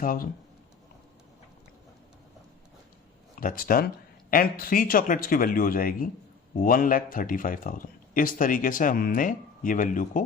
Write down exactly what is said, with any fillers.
thousand. That's done. And three chocolates की value हो जाएगी one lakh thirty five thousand. इस तरीके से हमने ये वैल्यू को